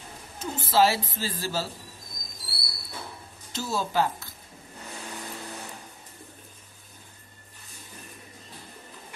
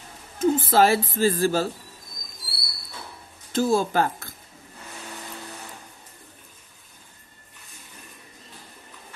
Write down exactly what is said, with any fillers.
two sides visible, too opaque.